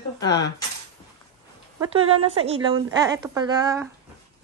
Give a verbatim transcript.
Ah. Ba't wala na sa ilaw? Ah, ito pala.